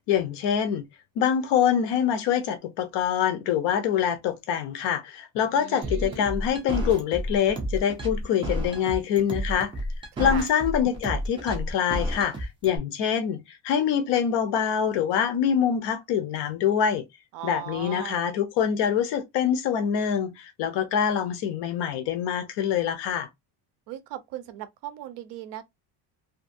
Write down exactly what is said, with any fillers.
อย่างเช่นบางคนให้มาช่วยจัดอุปกรณ์หรือว่าดูแลตกแต่งค่ะแล้วก็จัดกิจกรรมให้เป็นกลุ่มเล็กๆจะได้พูดคุยกันได้ง่ายขึ้นนะคะลองสค่ะร้างบรรยากาศที่ผ่อนคลายค่ะอย่างเช่นให้มีเพลงเบาๆหรือว่ามีมุมพักดื่มน้ำด้วยอ๋อ แบบนี้นะคะทุกคนจะรู้สึกเป็นส่วนหนึ่งแล้วก็กล้าลองสิ่งใหม่ๆได้มากขึ้นเลยละค่ะอุ๊ยขอบคุณสำหรับข้อมูลดีๆนะ